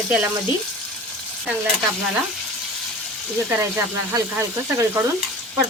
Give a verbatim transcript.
तेलामध्ये चांगलं आता आपल्याला हे करायचं, आपल्याला हलकं हलकं सगळीकडून परत